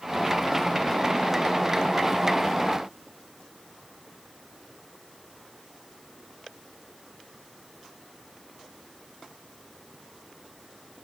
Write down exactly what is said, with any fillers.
(no speech)